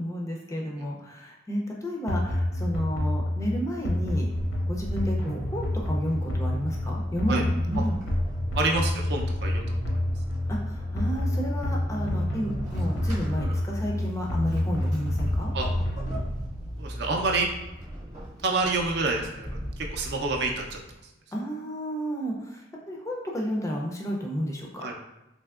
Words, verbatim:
思うんですけれども、ね、例えば、その、寝る前にご自分でこう本とかを読むことはありますか？読まはい。あ、読まありますね。本とか読んだことあります。あ、ああ、それはあの、いもうずいぶん前ですか？最近はあまり本読みませんか？あ、そうですね、あんまり、たまに読むぐらいですけど、結構スマホがメインになっちゃってますね、ああ、やっぱり本とか読んだら面白いと思うんでしょうか？はい。